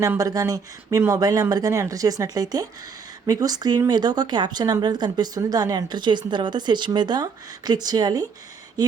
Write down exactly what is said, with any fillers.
Number కానీ మీ mobile number కానీ enter చేసినట్లయితే మీకు స్క్రీన్ మీద ఒక క్యాప్చర్ నెంబర్ అనేది కనిపిస్తుంది. దాన్ని ఎంటర్ చేసిన తర్వాత సెర్చ్ మీద క్లిక్ చేయాలి. ఈ